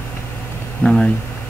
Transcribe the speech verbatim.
นั่งไง